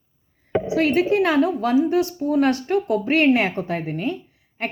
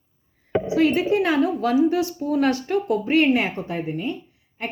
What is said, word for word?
So ಇದಕ್ಕೆ ನಾನು ಒಂದು ಸ್ಪೂನಷ್ಟು ಕೊಬ್ಬರಿ ಎಣ್ಣೆ ಹಾಕೋತಾ ಇದ್ದೀನಿ.